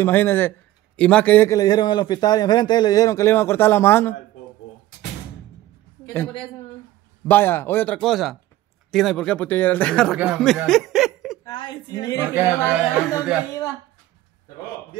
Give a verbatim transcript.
Imagínense, y más que que le dijeron en el hospital, y enfrente de él le dijeron que le iban a cortar la mano. ¿Qué te parece? Vaya, oye otra cosa. Tina, ¿y por qué puteó ayer el de garra conmigo? Ay, sí, mire que me va dando, me iba.